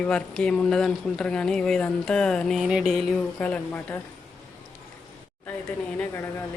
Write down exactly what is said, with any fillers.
Work ఏముండదు అనుకుంటారు కానీ ఇదంతా నేనే డైలీ ఊకాలన్నమాట. అయితే నేనే కడగాలి.